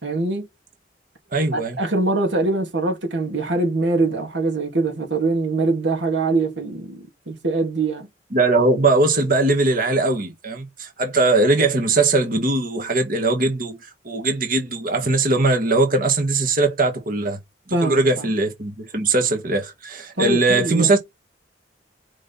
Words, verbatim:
فاهمني؟ ايوه. اخر مره تقريبا اتفرجت كان بيحارب مارد او حاجه زي كده، فتقريبا المارد ده حاجه عاليه في ال- في الفئات دي يعني. ده لو بقى وصل بقى الليفل العالي قوي، فاهم؟ حتى رجع في المسلسل جدود وحاجات، اللي هو جده وجد جده، عارف الناس اللي هم اللي هو كان اصلا دي السلسله بتاعته كلها، ده كله فاهمك رجع في فاهم. ال- في المسلسل في الاخر. طيب ال- في حلو ده. مسلسل